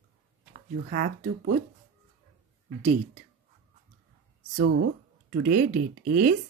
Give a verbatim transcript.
you have to put date. So today date is